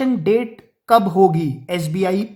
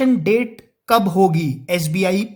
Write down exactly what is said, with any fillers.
date कब होगी SBI